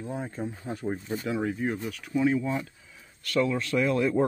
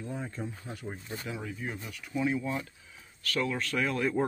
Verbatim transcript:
Like them. That's we've done a review of this twenty watt solar sail. It works